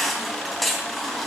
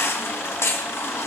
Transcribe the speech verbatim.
(no speech)